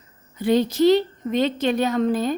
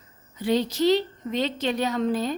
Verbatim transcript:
रेखी वेग के लिए हमने